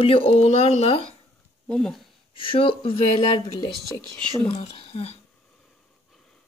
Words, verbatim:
W O'larla bu mu? Şu V'ler birleşecek. Şunlar. Heh.